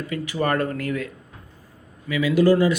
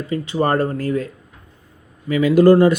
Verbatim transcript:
నడిపించువాడవు నీవే. మేము ఎందులో నడుస్తూ